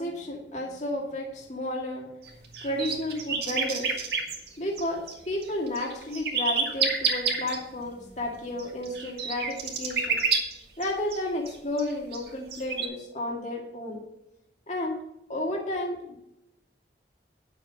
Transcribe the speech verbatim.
Perception also affects smaller traditional food vendors because people naturally gravitate toward platforms that give instant gratification rather than exploring local flavors on their own. And over time,